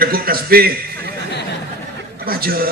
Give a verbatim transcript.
Teguk tasbih. Baca